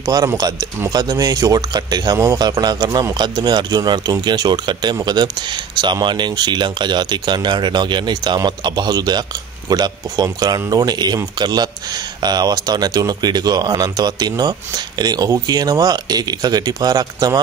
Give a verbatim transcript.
පාර මොකද්ද? මොකද්ද මේ ෂෝට් කට් එක? හැමෝම කල්පනා කරනවා මොකද්ද මේ අර්ජුන රණතුංග කියන ෂෝට් කට් එක? මොකද සාමාන්‍යයෙන් ශ්‍රී ලංකා ජාතික කණ්ඩායමට එනවා කියන්නේ ඉතාමත් අපහසු දෙයක්. ගොඩක් perform කරන්න ඕනේ. එහෙම කරලත් අවස්ථාවක් නැති වුණ ක්‍රීඩකයෝ අනන්තවත් ඉන්නවා. ඉතින් ඔහු කියනවා ඒක එක ගැටි පාරක් තමයි